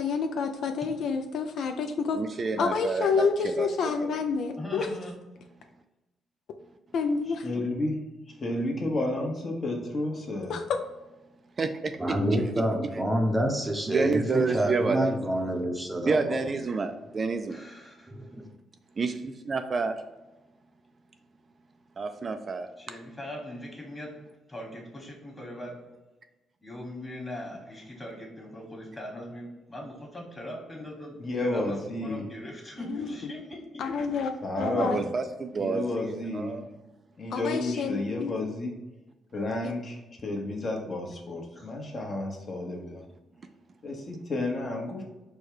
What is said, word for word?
یعنی گادفادر گرفته و فرداش میگفت آقا این شایان که شهرونده. شلبی شلبی که بالانس پتروسه. من گفتم آن دستشه. دنیز داداش بیا باید بیا دنیز اومد دنیز اومد هیچ هیچ نفر هفت نفر شلبی فقط اونجا که میاد تارگت کشت میکنه بعد یهو میبینی نه هیچکی تارگت نمیکنه خودش تنها میگه من میخواستم ترپ بندازم یه بازی گرفت ابوالفضل تو بازی اینجا شده یه بازی رنگ شلبی زد باسپورت من شهروند ساده بودم رسید ترنم گفت